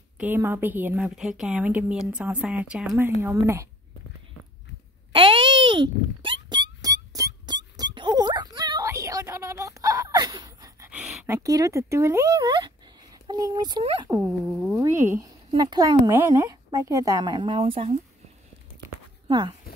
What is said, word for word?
cái mau bị hiền mà theo ca với cái miền son xa chám á nhóm này ê nè kia đó từ từ lấy hả nó liên mới xính ui nó khăn mẹ nè ba kia tà mạng mau sáng mà